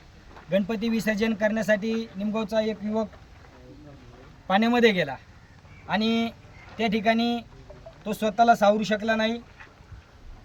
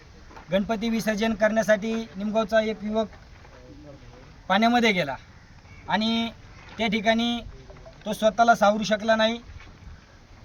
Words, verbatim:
गणपती विसर्जन करण्यासाठी निमगावचा एक युवक पाण्यामध्ये गेला आणि त्या ठिकाणी तो स्वतःला सावरू शकला नाही।